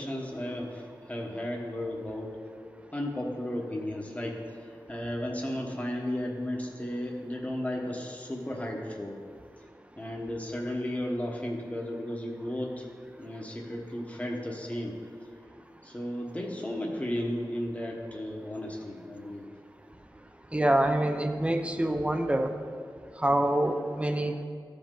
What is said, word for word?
Conversations I have, have had were about unpopular opinions, like uh, when someone finally admits they, they don't like a superhero show, and suddenly you're laughing together because you both uh, secretly felt the same. So there's so much freedom in that uh, honesty, I believe. Yeah, I mean, it makes you wonder how many